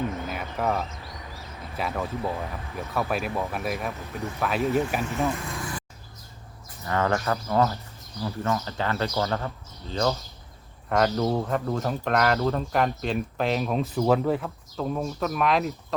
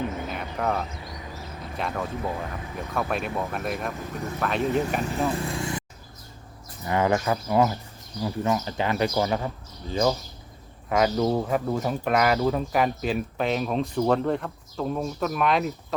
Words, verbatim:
นะครับก็อาจารย์รอที่บ่อครับเดี๋ยวเข้าไปในบ่อกันเลยครับไปดูปลาเยอะๆกันพี่น้องเอาแล้วครับอ๋อพี่น้องอาจารย์ไปก่อนแล้วครับเดี๋ยวพาดูครับดูทั้งปลาดูทั้งการเปลี่ยนแปลงของสวนด้วยครับตรงลงต้นไม้นี่โต